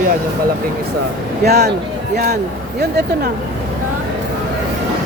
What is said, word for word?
Yan, yung malaking isa. Yan, yan. Yun, ito na.